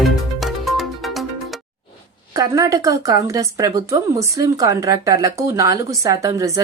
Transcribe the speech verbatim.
కర్ణాటక కాంగ్రెస్ ప్రభుత్వం ముస్లిం కాంట్రాక్టర్లకు నాలుగు శాతం రిజర్వ్